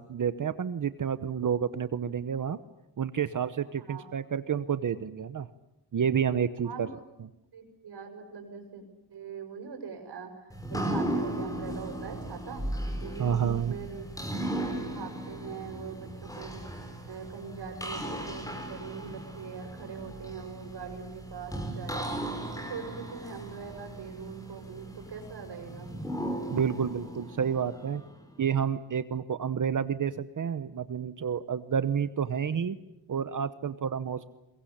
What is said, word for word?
लेते हैं अपन, जितने मतलब लोग अपने को मिलेंगे वहाँ उनके हिसाब से टिफिन हाँ पैक करके उनको दे देंगे, है ना। ये भी हम एक चीज हाँ कर तो सकते हैं। यार मतलब जैसे वो नहीं होते अ, एक छाते वाली अम्ब्रेला होता है छाता, हाँ जिसमें हाँ। हम फिर वो छापते हैं और बच्चों को अ, कहीं जाते हैं तो वो पिक करने मतलब के या खड़े होते हैं वो गाड़ियों के पास जाते हैं, तो छोटी छोटी मैं अम्ब्रेला दे दूँ उनको, तो कैसा रहेगा? बिल्कुल बिल्कुल सही बात है। ये हम एक उनको अम्ब्रेला भी दे सकते हैं, मतलब जो अब गर्मी तो है ही, और आजकल थोड़ा मौसम